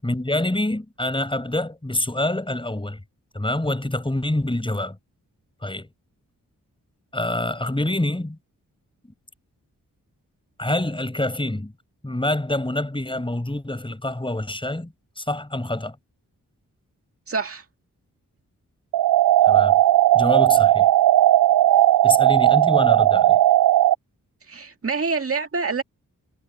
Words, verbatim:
من جانبي أنا أبدأ بالسؤال الأول، تمام، وأنت تقومين بالجواب. طيب، أخبريني، هل الكافيين مادة منبهة موجودة في القهوة والشاي، صح أم خطأ؟ صح. تمام، جوابك صحيح. اسأليني أنت وأنا أرد عليك. ما هي اللعبة التي